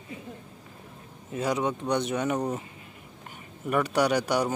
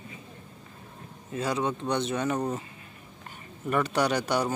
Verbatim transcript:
ये हर वक्त बस जो है ना वो लड़ता रहता है और